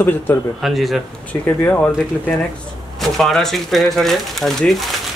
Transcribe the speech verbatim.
पचहत्तर रुपये। हाँ जी सर। ठीक है भैया, और देख लेते हैं नेक्स्ट। वो पारा सिल्क पे है सर ये। हाँ जी।